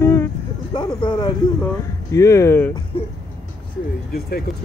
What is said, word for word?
It's not a bad idea, though. Yeah. Shit, you just take a